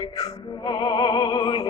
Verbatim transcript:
Calling